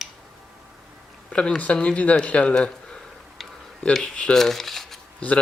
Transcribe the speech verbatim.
Prawie nic tam nie widać, ale jeszcze